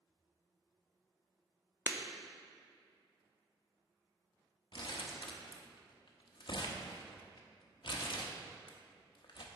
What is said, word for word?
(no speech)